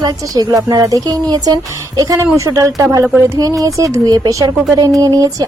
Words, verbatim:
লাগছে সেগুলো আপনারা দেখেই নিয়েছেন। এখানে মুসুর ডালটা ভালো করে ধুয়ে নিয়েছি, ধুয়ে প্রেসার কুকারে নিয়ে নিয়েছি